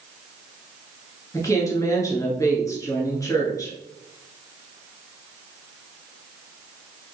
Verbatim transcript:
I can't imagine a Bates joining church.